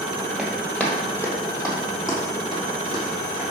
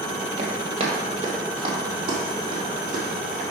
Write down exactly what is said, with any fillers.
(no speech)